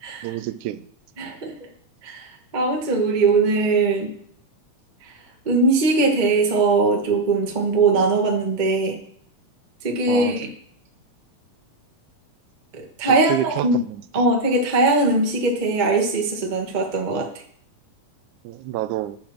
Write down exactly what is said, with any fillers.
너무 느끼해. 아무튼 우리 오늘 음식에 대해서 조금 정보 나눠봤는데 아, 되- 되게 어, 되게 좋았던 다양한, 것 같아. 어, 되게 다양한 음식에 대해 알 수 있어서 난 좋았던 것 같아. 어, 나도